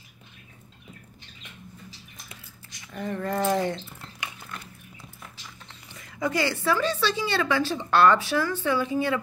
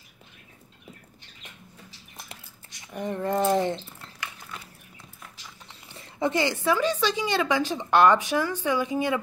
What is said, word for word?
All right. Okay, somebody's looking at a bunch of options. They're looking at a